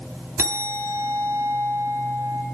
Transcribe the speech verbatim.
(no speech)